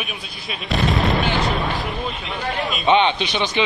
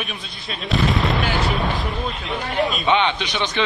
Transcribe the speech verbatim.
Будем зачищать опять же Широкино. А, ты же расскажи.